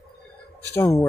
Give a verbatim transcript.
Stonework